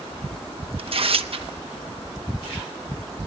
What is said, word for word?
(no speech)